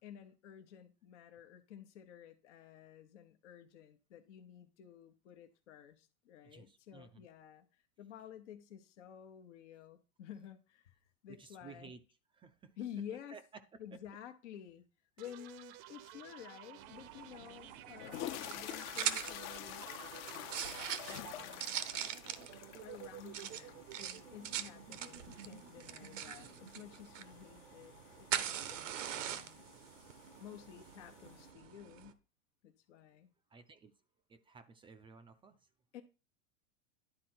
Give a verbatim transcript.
in an urgent matter or consider it as an urgent that you need to put it first, right? Yes. So Hmm. yeah, the politics is so real. Which That's is we why. hate. Yes, exactly. When it's your right, but you know, uh, when things are uh, around you and it's happening, you can't deny that. As much as you hate it, it happens, and mostly it happens to you. That's why. I think it's it happens to every one of us.